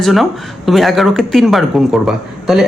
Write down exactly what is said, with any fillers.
জন্য তুমি এগারোকে তিনবার গুণ করবা, তাহলে